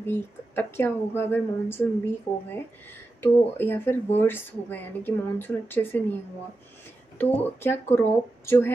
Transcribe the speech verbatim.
Week. तब क्या होगा अगर मानसून वीक हो गए तो, या फिर वर्स हो गए यानी कि मानसून अच्छे से नहीं हुआ तो क्या क्रॉप जो है